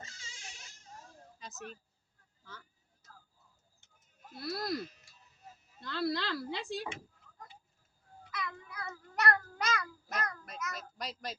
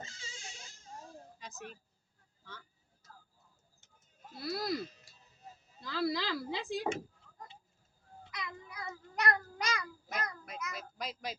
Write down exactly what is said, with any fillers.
Kasih. Đó. Uhm. Ngon ngon, nè xí. Bait bait bait bait bait.